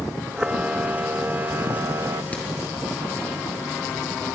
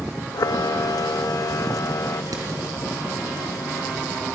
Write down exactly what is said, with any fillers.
(no speech)